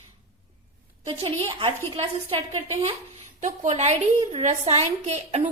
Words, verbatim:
तो चलिए आज की क्लास स्टार्ट करते हैं। तो कोलाइडी रसायन के अणु